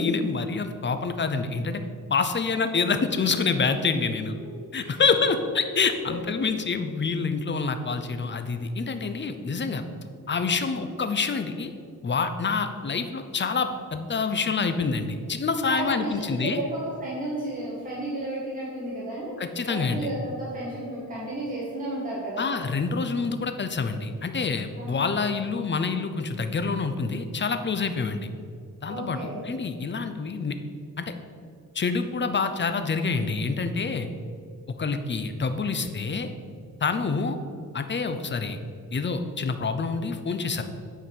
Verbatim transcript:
నేను మరీ అంత టాపర్‌ని కాదండి. ఏంటంటే పాస్ అయ్యానా లేదా అని చూసుకునే బ్యాచ్ అండి నేను. అంతకు మించి వీళ్ళ ఇంట్లో వాళ్ళు నాకు కాల్ చేయడం అది ఇది. ఏంటంటే అండి నిజంగా ఆ విషయం ఒక్క విషయం అండి వా నా లైఫ్‌లో చాలా పెద్ద విషయంలా అయిపోయిందండి. చిన్న సహాయమే అవును. అనిపించింది. ఏదో ఒక ఫ్రెండ్ నుంచి ఫ్రెండ్‌ని నిలబెట్టినట్టుంది కదా! ఖచ్చితంగా ఫ్రెండ్ అండి. లేకపోతే ఫ్రెండ్‌షిప్ కంటిన్యూ చేస్తూనే ఉంటారు కదా! ఆ! రెండు రోజుల ముందు కూడా కలిసామండి. అంటే వాళ్ళ ఓకే. ఇల్లు, మన ఇల్లు కొంచెం దగ్గరలోనే ఉంటుంది. చాలా క్లోజ్ అయిపోయామండి. దాంతో పాటు ఓకే. ఏండి ఇలాంటివి నే అంటే చెడు కూడా బా చాలా జరిగాయండి. ఏంటంటే ఒకళ్ళకి డబ్బులిస్తే తను అంటే ఒకసారి ఏదో చిన్న ప్రాబ్లమ్ ఉండి ఫోన్ చేశారు.